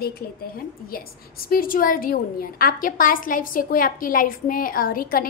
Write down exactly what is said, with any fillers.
देख लेते हैं। यस, स्पिरिचुअल रियूनियन, आपके पास्ट लाइफ से कोई आपकी लाइफ में रिकनेक्ट